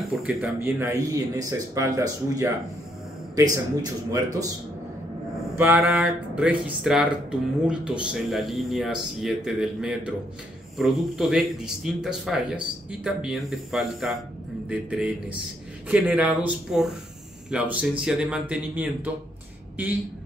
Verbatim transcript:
porque también ahí en esa espalda suya pesan muchos muertos, para registrar tumultos en la línea siete del metro, producto de distintas fallas y también de falta de trenes, generados por la ausencia de mantenimiento y